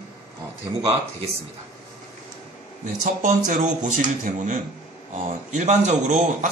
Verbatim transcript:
어, 데모가 되겠습니다. 네, 첫 번째로 보실 데모는 어, 일반적으로